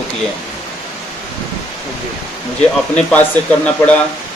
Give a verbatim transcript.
किए। मुझे अपने पास से करना पड़ा,